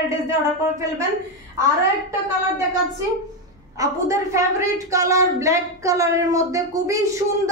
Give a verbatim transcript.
Dress দিয়ে order করে ফেলবেন। আর একটা কালার দেখাচ্ছি, আপুদের ফেভারিট কালার ব্ল্যাক কালারের মধ্যে খুবই সুন্দর